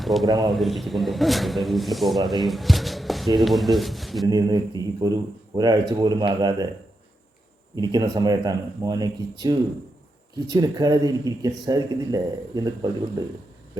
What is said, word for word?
programme അവതരിപ്പിച്ചുകൊണ്ടും വീട്ടിൽ പോകാതെയും ചെയ്തുകൊണ്ട് ഇരുന്നിരുന്ന വ്യക്തി ഇപ്പോൾ ഒരു ഒരാഴ്ച പോലും ആകാതെ ഇരിക്കുന്ന സമയത്താണ് മോനെ കിച്ചു കിച്ചുവിനെ കാണാതെ എനിക്ക് ഇരിക്കാൻ സാധിക്കുന്നില്ല എന്നൊക്കെ പറഞ്ഞുകൊണ്ട്